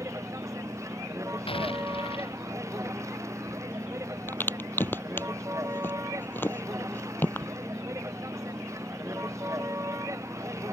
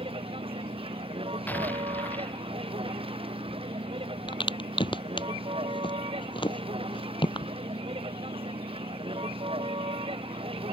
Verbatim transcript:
(no speech)